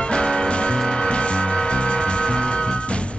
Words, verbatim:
(no speech)